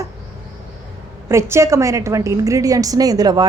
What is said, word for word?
ప్రత్యేకమైనటువంటి ఇంగ్రీడియంట్స్నే ఇందులో